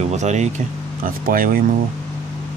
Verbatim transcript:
батарейки, отпаиваем его.